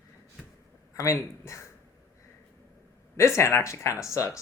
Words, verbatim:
I mean, this hand actually kind of sucks.